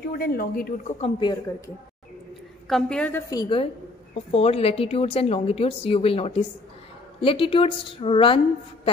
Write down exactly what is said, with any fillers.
Latitude and longitude को compare करके। Compare the figure for latitudes and longitudes, you will notice latitudes run